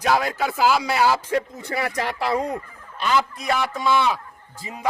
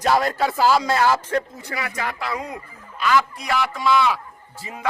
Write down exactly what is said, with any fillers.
जावड़ेकर साहब, मैं आपसे पूछना चाहता हूं, आपकी आत्मा जिंदा